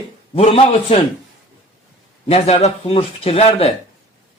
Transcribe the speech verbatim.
vurmaq üçün nəzərdə tutulmuş fikirlərdir.